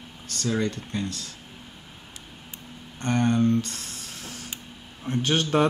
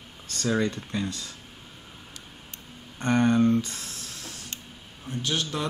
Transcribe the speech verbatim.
serrated pins, and I just dot